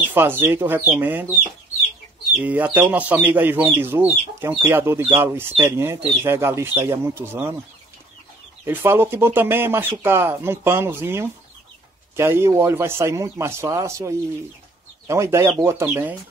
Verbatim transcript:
fazer, que eu recomendo. E até o nosso amigo aí, João Bizu, que é um criador de galo experiente, ele já é galista aí há muitos anos. Ele falou que bom também é machucar num panozinho, que aí o óleo vai sair muito mais fácil e é uma ideia boa também.